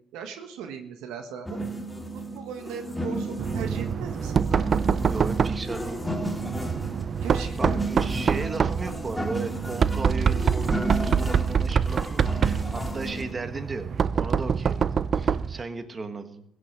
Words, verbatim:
Ya şunu sorayım mesela sana. Futbol oyunlarını doğrusu tercih etmez misin? Yok, hep bilgisayar oyunu. Bak, şeye lafım yok bu arada. Evet, koltuğa yönelik oynuyoruz. Hatta şey derdin diyor. Ona da okuyayım. Sen getir onun adını.